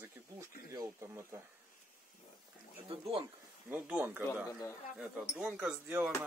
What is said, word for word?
Закидушки делал там это. Это донка. Ну донка, донка да. да. Это донка сделана.